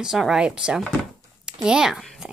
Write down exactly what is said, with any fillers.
It's not right, so, yeah.